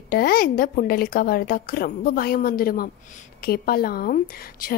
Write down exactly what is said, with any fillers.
இந்த புண்டலிகா வரதாக்கு ரொம்ப பயம் வந்துடுமாம். கேட்பாலாம்,